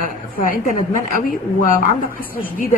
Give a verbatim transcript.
فانت ندمان قوي وعندك حسره شديده